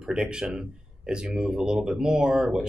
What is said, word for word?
prediction as you move a little bit more, what